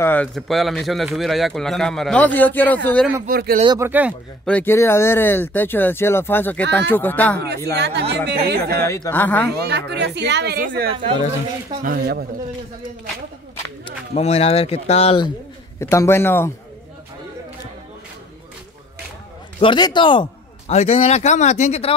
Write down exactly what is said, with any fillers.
¿Se puede la misión de subir allá con la ya cámara? No, si yo quiero subirme porque le digo por qué. ¿Por qué? Porque quiero ir a ver el techo del cielo falso que ah, tan chuco ah, está. La curiosidad ah, también la, ver eso. Que hay ahí también. Ajá. La curiosidad ver eso también. No, ya pues. Vamos a ir a ver qué tal, qué tan bueno. Gordito, ahorita en la cámara, tienen que trabajar.